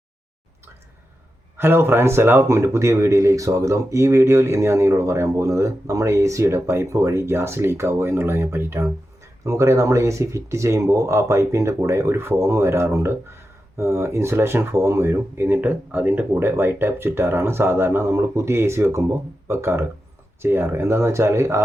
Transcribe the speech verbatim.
Hello friends, എല്ലാവർക്കും എൻ്റെ പുതിയ വീഡിയോയിലേക്ക് സ്വാഗതം. ഈ വീഡിയോയിൽ ഇന്ന് ഞാൻ നിങ്ങളോട് പറയാൻ പോകുന്നത് നമ്മുടെ എ സിയുടെ പൈപ്പ് വഴി ഗ്യാസ് ലീക്കാവോ എന്നുള്ളതിനെ പറ്റിയിട്ടാണ്. നമുക്കറിയാം, നമ്മൾ എ സി ഫിറ്റ് ചെയ്യുമ്പോൾ ആ പൈപ്പിൻ്റെ കൂടെ ഒരു ഫോം വരാറുണ്ട്, ഇൻസുലേഷൻ ഫോം വരും. എന്നിട്ട് അതിൻ്റെ കൂടെ വൈറ്റ് ടാപ്പ് ചുറ്റാറാണ് സാധാരണ നമ്മൾ പുതിയ എ സി വെക്കുമ്പോൾ വെക്കാറ് ചെയ്യാറ്. എന്താണെന്ന് വെച്ചാൽ ആ